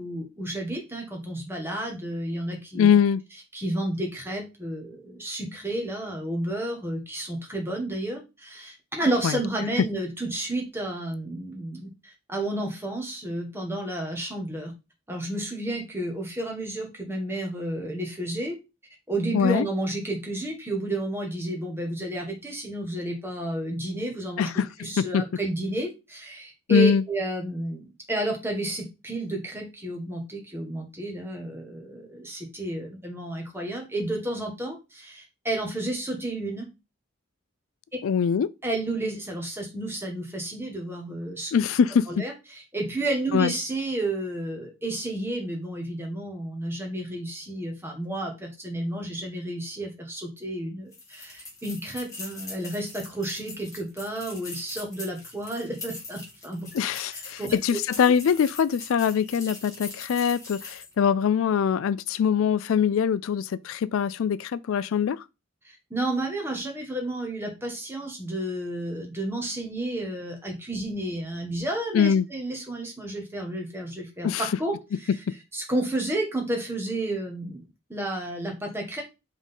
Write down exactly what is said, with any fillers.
Où où j'habite, hein, quand on se balade, heu, il y en a qui Mmh. qui vendent des crêpes, heu, sucrées là, au beurre, heu, qui sont très bonnes d'ailleurs. Alors ça Ouais. me ramène, heu, tout de suite à, mmh, à mon enfance, heu, pendant la Chandeleur. Alors je me souviens qu'au fur et à mesure que ma mère, heu, les faisait, au début on Ouais. en mangeait quelques-unes, puis au bout d'un moment elle disait: «Bon ben vous allez arrêter sinon vous allez pas, heu, dîner, vous en mangerez plus, heu, après le dîner». Et Mmh. hem et alors tu avais cette pile de crêpes qui augmentait, qui augmentait là, heu, c'était, heu, vraiment incroyable et de temps en temps, elle en faisait sauter une et Oui. elle nous lais alors ça nous ça nous fascinait de voir, heu, sauter ça dans l'air et puis elle nous Ouais. laissait, heu, essayer mais bon évidemment on n'a jamais réussi, enfin moi personnellement j'ai jamais réussi à faire sauter une, une crêpe, hein. Elle reste accrochée quelque part ou elle sort de la poêle. Enfin bon, pour Et tu ça t'arrivait des fois de faire avec elle la pâte à crêpes, d'avoir vraiment un un petit moment familial autour de cette préparation des crêpes pour la Chandeleur? Non, ma mère a jamais vraiment eu la patience de de m'enseigner, heu, à cuisiner, hein. Elle disait: «Ah mais laisse Mmh. laisse-moi, laisse-moi, je vais le faire, je vais le faire, je vais le faire». Par contre, ce qu'on faisait quand elle faisait, hem, la la pâte à crêpes